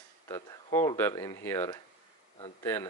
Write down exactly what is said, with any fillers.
that holder in here, and then